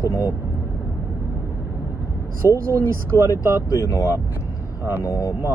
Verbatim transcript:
その想像に救われたというのはあのま